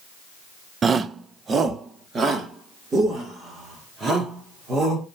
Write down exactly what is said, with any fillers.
Ah, oh, ah, ooh, ah, ah, oh.